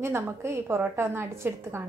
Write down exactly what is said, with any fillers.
ഇനി നമുക്ക് ഈ പൊറോട്ട ഒന്ന് അടിച്ചെടുത്ത് കാണാം.